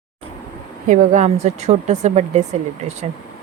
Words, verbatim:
हे बघा आमचं छोटंसं बड्डे सेलिब्रेशन.